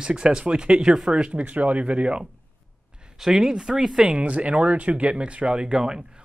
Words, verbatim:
successfully get your first mixed reality video. So you need three things in order to get mixed reality going.